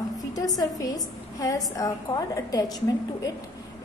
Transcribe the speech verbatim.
fetal surface has a cord attachment to it.